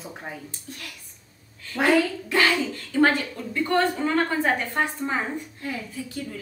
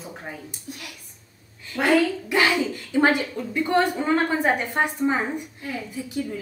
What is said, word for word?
for crying. Yes. Why? Guy, imagine, because unaona kwanza the first month, yeah. the kid will